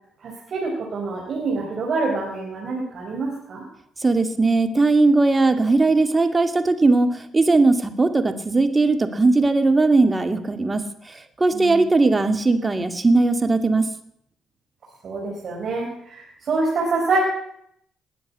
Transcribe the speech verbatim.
助けることの意味が広がる場面は何かありますか？そうですね。退院後や外来で再開した時も、以前のサポートが続いていると感じられる場面がよくあります。こうしたやりとりが安心感や信頼を育てます。そうですよね。そうした支